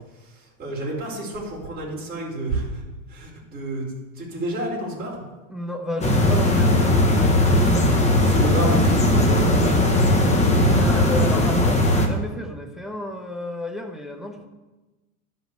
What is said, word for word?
Euh, J'avais pas assez soif pour prendre un litre cinq de... de... Tu t'es déjà allé dans ce bar? Non, bah je sais pas. Jamais fait, j'en ai fait un euh, hier, mais à Nantes.